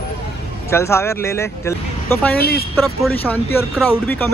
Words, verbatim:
चल सागर ले ले चल। तो फाइनली इस तरफ थोड़ी शांति और क्राउड भी कम